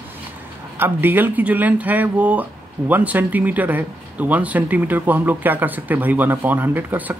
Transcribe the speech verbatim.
अब डीएल की जो लेंथ है वो वन सेंटीमीटर है, तो वन सेंटीमीटर को हम लोग क्या कर सकते हैं भाई, वन अपॉन हंड्रेड कर सकते हैं।